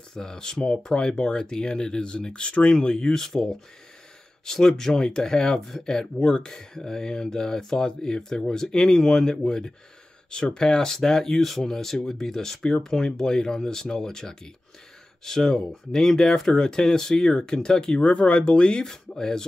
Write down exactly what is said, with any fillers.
the small pry bar at the end. It is an extremely useful slip joint to have at work, and uh, I thought if there was anyone that would surpass that usefulness, it would be the spear point blade on this Nolichucky. So, named after a Tennessee or Kentucky river, I believe, as